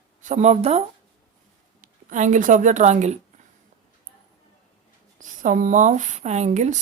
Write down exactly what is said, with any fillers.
sum of the angles of the triangle, sum of angles